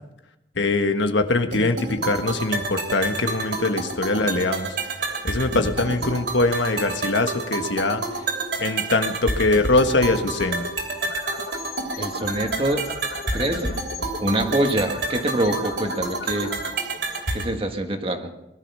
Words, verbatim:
eh, nos va a permitir identificarnos sin importar en qué momento de la historia la leamos. Eso me pasó también con un poema de Garcilaso que decía: en tanto que de rosa y azucena. El soneto trece, una joya. ¿Qué te provocó? Cuéntame, ¿qué, qué sensación te trajo?